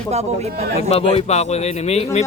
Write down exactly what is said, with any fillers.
Magbabawi pa lang. Magbabawi pa ako ngayon. May, may